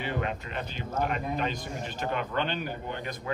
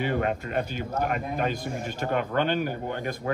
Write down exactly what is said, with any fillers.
After after you, I, I assume you just took off running. I guess where.